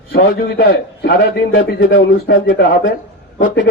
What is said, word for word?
সহযোগিতায় সারাদিন ব্যাপী যেটা অনুষ্ঠান যেটা হবে প্রত্যেকে